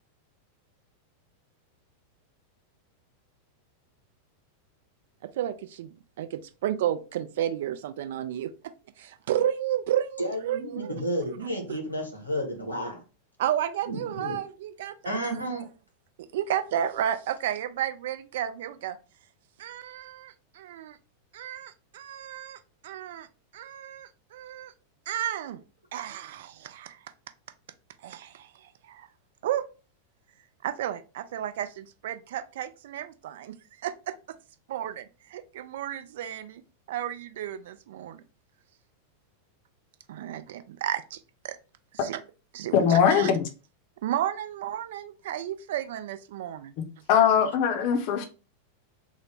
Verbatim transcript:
I feel like it should. I could sprinkle confetti or something on you. Bring, bring, bring. You ain't giving us a hug in a while. Oh, I got to hug. You got that. Uh-huh. You got that right. Okay, everybody ready to go. Here we go. I feel like I feel like I should spread cupcakes and everything this morning. Good morning, Sandy. How are you doing this morning? I had to invite you. See, see Good morning. Morning, morning. How you feeling this morning? Oh, uh, hurting for